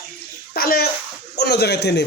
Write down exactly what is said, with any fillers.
তাহলে অন্য জায়গায় থেকে